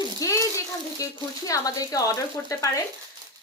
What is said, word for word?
যে যেখান থেকে খুশি আমাদেরকে অর্ডার করতে পারেন।